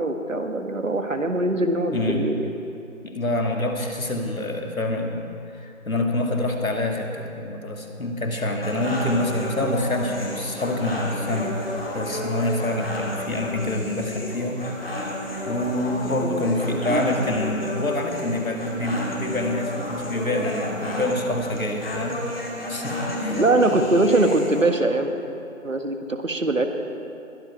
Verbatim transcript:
وبتاع وبعدين نروّح أنام وننزل نقعد إمم. بالليل يعني. لا أنا ما جربتش إحساس ال فاهم، إن أنا أكون واخد راحتي على الآخر كده في المدرسة، ما كانش عندي. أنا ممكن مثلًا بس أنا ما بادخنش يعني، بس صحابي كانوا بيدخنوا، بس إن هي فعلًا كان في أماكن كده بندخن فيها، وبرضه كان في العمل كان هو العمل كان بيبقى بيبقى بيبقى الناس ما كانش بيبان يعني، بيبيعوا لأصحابه سجاير فاهم؟ لأ أنا كنت يا باشا أنا كنت باشا أيامها، المدرسة دي كنت أخش بالعافية.